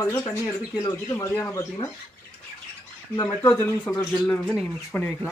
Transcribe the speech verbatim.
பார்த்தீங்கன்னா தண்ணி எடுத்து கீழே வச்சுட்டு மதியானம் பார்த்தீங்கன்னா இந்த மெட்ரோ ஜெல்லுன்னு சொல்கிற ஜெல்லு வந்து நீங்கள் மிக்ஸ் பண்ணி வைக்கலாம்.